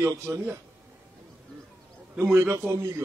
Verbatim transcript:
auctionnaire. Le moins vingt-quatre millions.